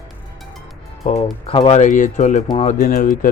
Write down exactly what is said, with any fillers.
ও খাবার এড়িয়ে চলে পনেরো দিনের ভিতরে